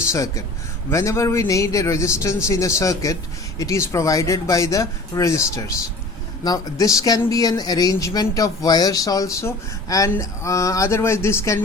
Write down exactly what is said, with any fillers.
circuit. Whenever we need a resistance in a circuit, it is provided by the resistors. Now this can be an arrangement of wires also, and uh, otherwise this can be